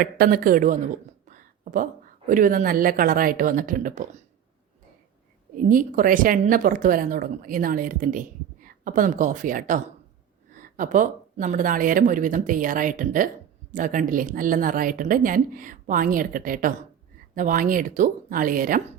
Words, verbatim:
പെട്ടെന്ന് കേട് വന്നു പോകും. അപ്പോൾ ഒരുവിധം നല്ല കളറായിട്ട് വന്നിട്ടുണ്ട്. ഇപ്പോൾ ഇനി കുറേശ്ശെ എണ്ണ പുറത്ത് വരാൻ തുടങ്ങും ഈ നാളികേരത്തിൻ്റെ. അപ്പോൾ നമുക്ക് ഓഫ് ചെയ്യാം കേട്ടോ. അപ്പോൾ നമ്മുടെ നാളികേരം ഒരുവിധം തയ്യാറായിട്ടുണ്ട്. ഇതാ കണ്ടില്ലേ, നല്ല നിറമായിട്ടുണ്ട്. ഞാൻ വാങ്ങിയെടുക്കട്ടെ കേട്ടോ. ഇതാ വാങ്ങിയെടുത്തു നാളികേരം.